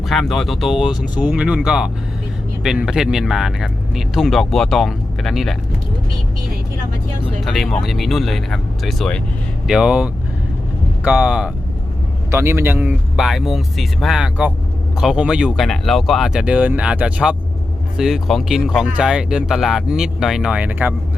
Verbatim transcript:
ข้ามดอยโตๆสูงๆเลยนู่นก็เป็นประเทศเมียนมานะครับนี่ทุ่งดอกบัวตองเป็นอันนี้แหละปีปีไหนที่เรามาเที่ยวสวยทะเลหมอกจะมีนู่นเลยนะครับสวยๆเดี๋ยวก็ตอนนี้มันยังบ่ายโมงสี่สิบห้าก็เขาคงมาอยู่กันอ่ะเราก็อาจจะเดินอาจจะช็อปซื้อของกินของใช้เดินตลาดนิดหน่อยๆนะครับ